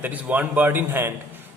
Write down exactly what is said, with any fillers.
There is one bird in hand.